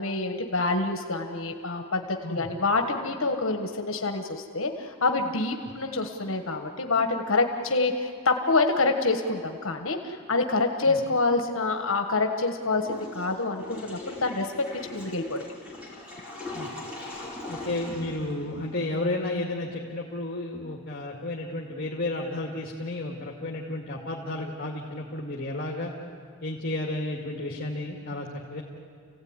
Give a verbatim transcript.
ఏమిటి వాల్యూస్ గాని, ఆహ్, పద్ధతులు గాని, హ్మ్. వాటి మీద ఒకవేళ మిస్‌అండర్‌స్టాండింగ్స్ ఒస్తే, అవి డీప్ నుంచి ఒస్తున్నాయి కాబట్టి, వాటిని కరెక్ట్ చే తప్పు అయితే కరెక్ట్ చేసుకుంటాం. కానీ, అది కరెక్ట్ హ్మ్. చేసుకోవాల్సిన ఆహ్, కరెక్ట్ చేసుకోవాల్సింది కాదు అనుకుంటున్నప్పుడు, దాన్ని రెస్పెక్ట్ ఇచ్చి ముందుకెళ్ళిపోవడమే. హుహు. అయితే మీరు అంటే ఎవరైనా ఏదైనా చెప్పినప్పుడు ఒక రకమైనటువంటి వేరు వేరు అర్థాలు తీసుకొని, ఒక రకమైనటువంటి అపార్థాలకు తావిచ్చినప్పుడు మీరు ఎలాగా, ఏం చేయాలనేటువంటి విషయాన్ని చాలా చక్కగా